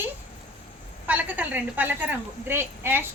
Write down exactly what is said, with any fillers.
పలక కలర్ అండి, పలక రంగు గ్రే యాష్